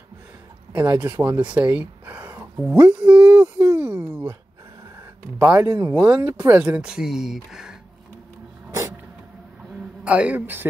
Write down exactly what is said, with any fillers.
And I just wanted to say, woohoo! Biden won the presidency. I am sick.